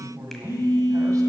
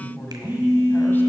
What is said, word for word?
forty-one comparison.